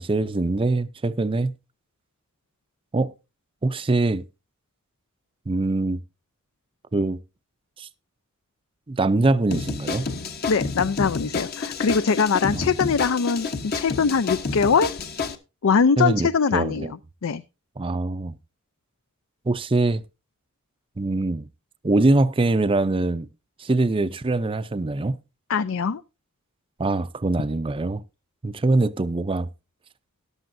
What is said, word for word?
시리즈인데 최근에 어 혹시 음 그 남자분이신가요? 네, 남자분이세요. 그리고 제가 말한 최근이라 하면 최근 한 육 개월? 완전 최근 최근은 육 개월이요. 아니에요. 네. 아 혹시 음 오징어 게임이라는 시리즈에 출연을 하셨나요? 아니요. 아 그건 아닌가요? 그럼 최근에 또 뭐가